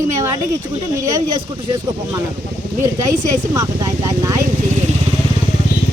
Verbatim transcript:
మేము అడ్డగించుకుంటే మీరు ఏం చేసుకుంటూ చేసుకోపోమన్నారు. మీరు దయచేసి మాకు దాన్ని న్యాయం చేయండి.